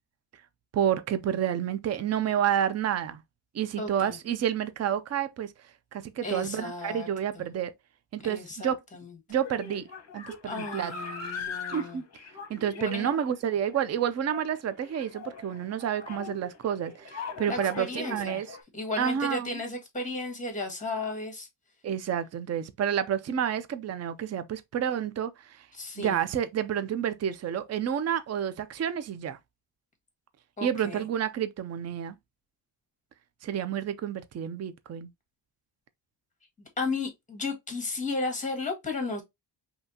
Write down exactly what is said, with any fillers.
porque pues realmente no me va a dar nada. Y si Ok, todas, y si el mercado cae, pues casi que todas van a caer y yo voy a exacto, perder. Entonces yo, exactamente. yo perdí, antes perdí plata. Ay, no. Entonces, pero no me Bueno, gustaría igual. Igual fue una mala estrategia y eso porque uno no sabe cómo hacer las cosas. Pero la para la próxima experiencia. vez, Igualmente ya ajá, tienes experiencia, ya sabes. exacto. Entonces, para la próxima vez que planeo que sea pues pronto, ya Sí, se, de pronto invertir solo en una o dos acciones y ya. Y de ok. pronto alguna criptomoneda. Sería muy rico invertir en Bitcoin. A mí, yo quisiera hacerlo, pero no.